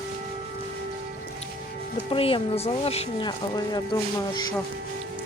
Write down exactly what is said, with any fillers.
Неприємне завершення, але я думаю, що